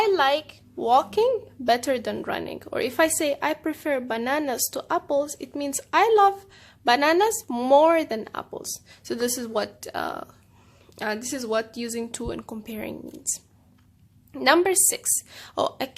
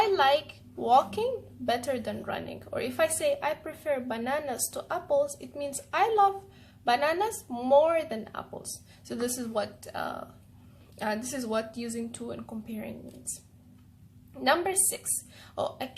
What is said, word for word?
I like walking better than running. Or if I say I prefer bananas to apples, it means I love bananas more than apples. So this is what uh, uh, this is what using to and comparing means. Number six. Oh, I